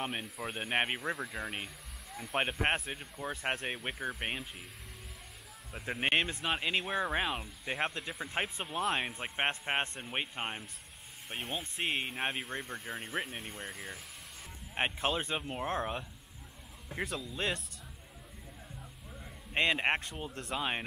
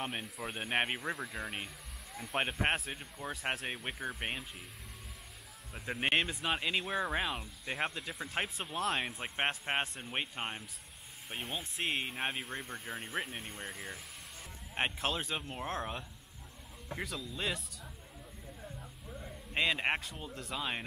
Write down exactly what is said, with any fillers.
common for the Navi River journey. And Flight of Passage, of course, has a wicker banshee. But their name is not anywhere around. They have the different types of lines, like fast pass and wait times, but you won't see Navi River journey written anywhere here. At Colors of Mo'ara, here's a list and actual design